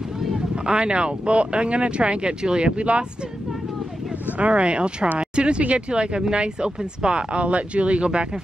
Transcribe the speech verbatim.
I know. Well, I'm gonna try and get Julia. We lost. All right, I'll try. As soon as we get to like a nice open spot, I'll let Julie go back and